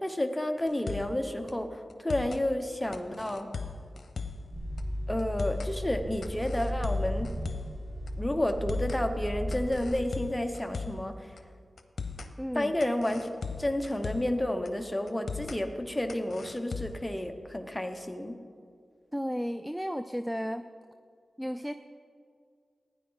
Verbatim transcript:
但是刚刚跟你聊的时候，突然又想到，呃，就是你觉得啊，我们如果读得到别人真正内心在想什么，当一个人完全真诚的面对我们的时候，我自己也不确定我是不是可以很开心。对，因为我觉得有些